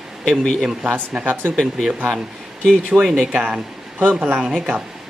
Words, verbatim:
เอ็ม วี เอ็ม พลัส นะครับซึ่งเป็นผลิตภัณฑ์ที่ช่วยในการเพิ่มพลังให้กับ